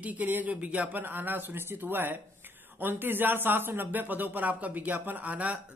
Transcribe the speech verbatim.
के लिए जो विज्ञापन आना सुनिश्चित हुआ है, उनतीस हजार सात सौ नब्बे पदों पर आपका विज्ञापन आना